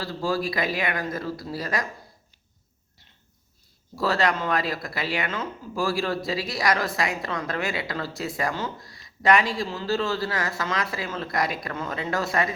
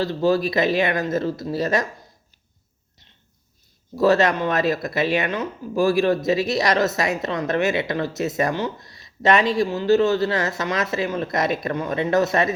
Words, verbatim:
రోజు భోగి కళ్యాణం జరుగుతుంది కదా, గోదా అమ్మవారి యొక్క కళ్యాణం భోగి రోజు జరిగి ఆ రోజు సాయంత్రం అందరమే రిటర్న్ వచ్చేసాము. దానికి ముందు రోజున సమాశ్రయముల కార్యక్రమం రెండవసారి